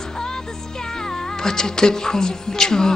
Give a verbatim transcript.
با تو تکون چون